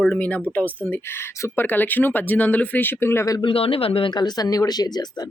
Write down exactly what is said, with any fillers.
Gold Meena బుట్ట వస్తుంది. Super collection. పద్దెనిమిది వందలు ఫ్రీ షిప్పింగ్లో అవైలబుల్గా ఉన్నాయి. వన్ బై వన్ కలర్స్ అన్నీ కూడా షేర్ చేస్తాను.